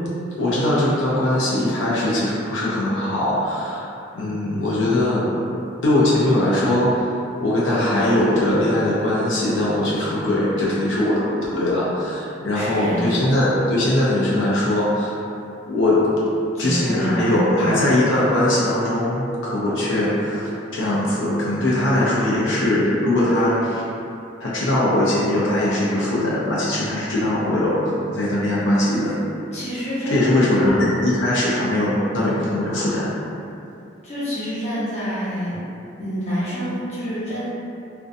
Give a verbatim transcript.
我知道这段关系一开始其实不是很好，嗯，我觉得对我前女友来说，我跟她还有着恋爱的关系，但我去出轨，这肯定是我不对了。然后对现在对现在的女生来说，我之前还有还在一段关系当中，可我却这样子，可能对她来说也是，如果她她知道我前女友，她也是一个负担吧。其实她是知道我有我在一段恋爱关系里的，其实这也是为什么一开始她没有倒也不是那么有负担。就是其实站在嗯男生就是真